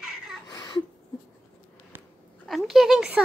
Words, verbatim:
I'm getting some.